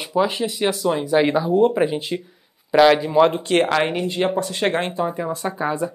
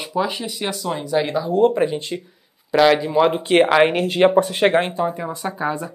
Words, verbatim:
poste ações aí na rua, pra gente, pra, de modo que a energia possa chegar então até a nossa casa